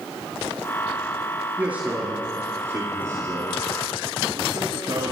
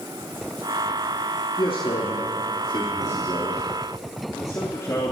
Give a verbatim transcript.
Yes, sir.